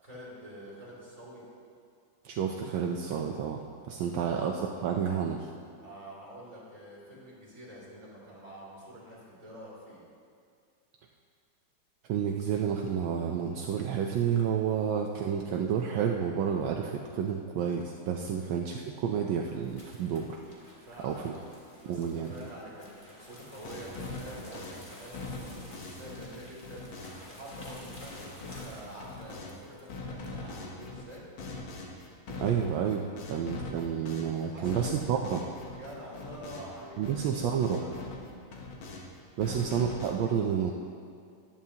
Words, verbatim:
خالد الصاوي. شفت خالد الصاوي طبعا، بس انت قصدك على انهي هاني؟ آه، هقول لك آه، فيلم الجزيرة يا زميلي لما كان مع منصور الحافي، انت ايه رأيك فيه؟ فيلم الجزيرة لما كان مع منصور الحافي، هو كان كان دور حلو وبرضه عارف يتقنه كويس، بس ما كانش فيه كوميديا في ال- في الدور أو في فعلا اه، بس العموم يعني. باين عليه كانت شخصيته قوية كده فاهم، آه، وازاي ذكية جدا، وحتى برضه فاهم في الثانوية العامة وكده فاهم كان عامل دوره ازاي. أيوه أيوه، كان كان كان باسم سمرة. جدع، الله ينور كان عليك. باسم سمرة. باسم سمرة حق برضه منه.